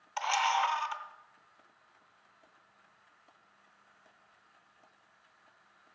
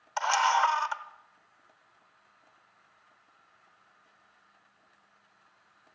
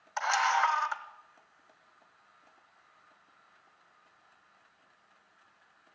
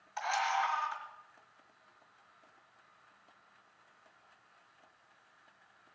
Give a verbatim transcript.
(no speech)